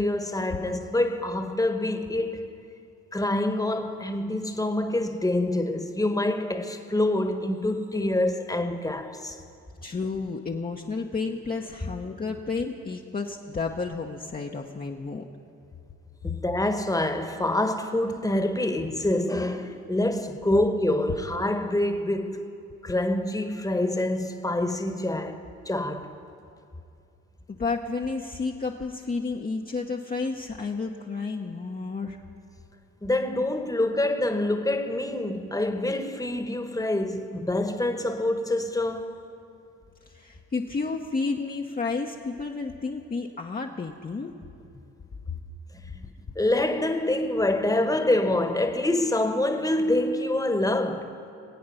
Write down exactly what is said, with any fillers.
your sadness, but after be it, crying on empty stomach is dangerous. You might explode into tears and gaps. True, emotional pain plus hunger pain equals double homicide of my mood. That's why fast food therapy exists. Let's go cure heartbreak with crunchy fries and spicy chat. Chaat. But when I see couples feeding each other fries, I will cry more. Then don't look at them, look at me. I will feed you fries. Best friend support system. If you feed me fries, people will think we are dating. Let them think whatever they want. At least someone will think you are loved.